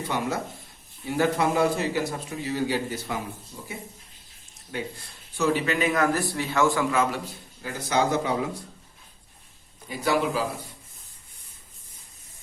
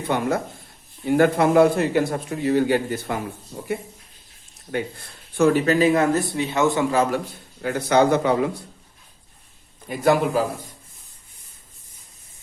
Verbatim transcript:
formula. In that formula also you can substitute, you will get this formula. Okay, right. So depending on this we have some problems. Let us solve the problems. Example problems.